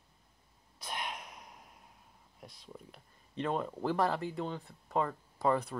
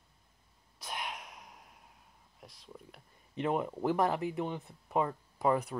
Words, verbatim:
I swear to God. You know what? We might not be doing part part three.